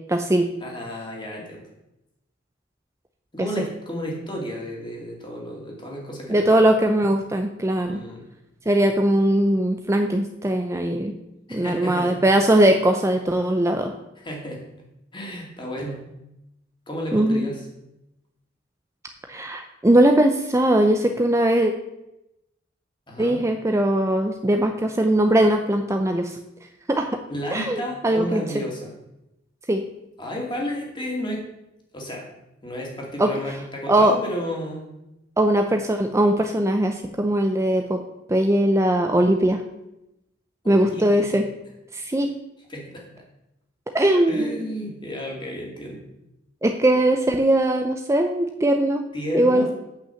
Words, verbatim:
Así, ese. De todo lo que me gustan, claro. Sería como un Frankenstein ahí, un armado de pedazos de cosas de todos lados. Ujú. No lo he pensado, yo sé que una vez dije, pero de más que hacer un nombre de una planta, una diosa. Algo cliché. Sí. O, o, o una persona, o un personaje así como el de Popeye, la Olivia. Me gustó ese. Sí. Es que sería, no sé, tierno, igual.